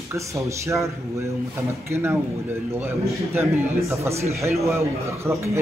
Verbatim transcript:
قصة والشعر ومتمكنة وبتعمل تفاصيل حلوة وإخراج حلو.